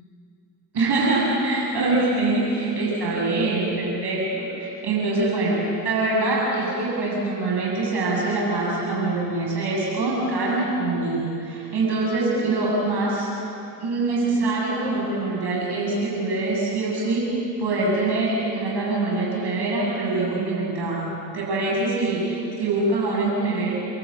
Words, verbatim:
Okey, está bien, perfecto. Entonces, bueno, la verdad es que, pues, normalmente se hace la pasta, la boloñesa es con carne molida. Entonces, lo más necesario o lo primordial es que tú debes sí o sí poder tener una carne molida en tu nevera, pero bien condimentada. ¿Te parece si si buscas ahora en tu nevera?